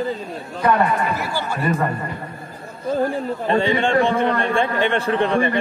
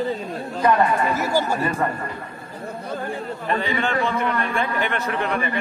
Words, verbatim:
এবার শুরু করবেন।